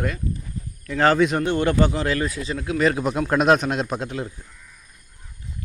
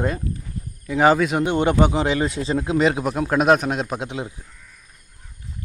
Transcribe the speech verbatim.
எங்கள் ஆஃபீஸ் வந்து ஊரப்பாக்கம் ரயில்வே ஸ்டேஷனுக்கு மேற்கு பக்கம் கண்ணதாசன் நகர் பக்கத்தில் இருக்குது.